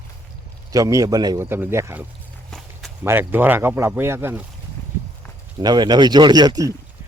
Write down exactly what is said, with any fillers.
જો મેં બનાવ્યો તમને દેખાડું. મારે ધોરા કપડાં પડ્યા હતા ને, નવે નવી જોડી હતી